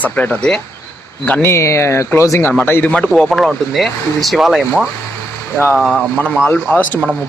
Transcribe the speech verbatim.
Separate అది అన్నీ closing అనమాట. ఇది మటుకు ఓపెన్లో ఉంటుంది. ఇది శివాలయము. మనం ఆల్మోస్ట్ మనము